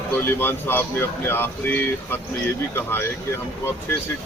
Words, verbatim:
तो ईमान साहब ने अपने आखिरी खत में ये भी कहा है कि हमको अब छः सीट